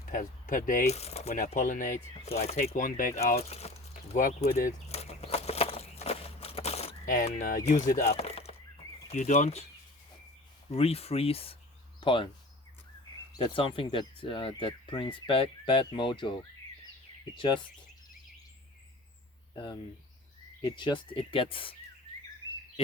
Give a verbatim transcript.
per, per day when I pollinate. So I take one bag out, work with it, and uh, use it up. You don't refreeze pollen. That's something that uh, that brings bad bad mojo. It just um, it just it gets